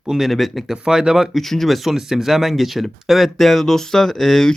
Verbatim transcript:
Bunu da yine belirtmekte fayda var. Üçüncü ve son hissemize hemen geçelim. Evet değerli dostlar.